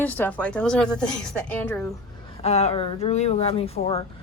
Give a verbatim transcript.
stuff. Like those are the things that Andrew uh, or Drew Evil got me for